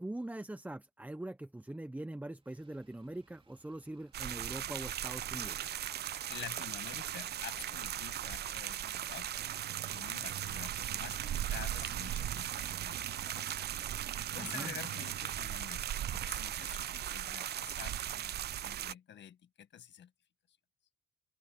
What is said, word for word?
una de esas apps, ¿hay alguna que funcione bien en varios países de Latinoamérica o solo sirven en Europa o Estados Unidos? En Latinoamérica, apps como Pizza o TikTok son las más utilizadas en muchos países. Puedes agregar servicios anónimos, servicios útiles para pasar directa de etiquetas y certificaciones.